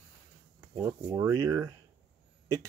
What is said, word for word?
Orc Warrior. Ick.